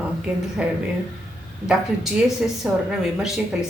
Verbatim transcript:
ಕೇಂದ್ರ doctor G S S ಅವರನ್ನ ವಿಮರ್ಶೆ ಕಲಿಸಿ